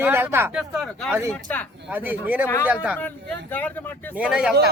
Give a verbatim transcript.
నేను వెళ్తా అది అది నేనే ముందు వెళ్తా నేనే వెళ్తా